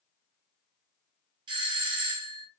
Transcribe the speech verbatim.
(no speech)